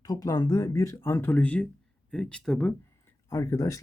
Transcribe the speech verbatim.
toplandığı bir antoloji e, kitabı arkadaşlar.